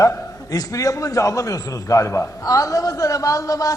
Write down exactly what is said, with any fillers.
Espri yapılınca anlamıyorsunuz galiba. Anlamaz anam, anlamaz.